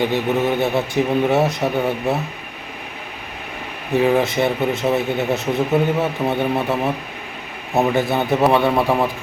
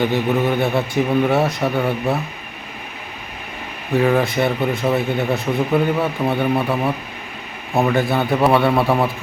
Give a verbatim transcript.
ঘুরে ঘুরে দেখাচ্ছি বন্ধুরা, সাথে থাকবা, ভিডিওটা শেয়ার করে সবাইকে দেখার সুযোগ করে দেবা। তোমাদের মতামত কমেন্টে জানাতে পারো, আমাদের মতামত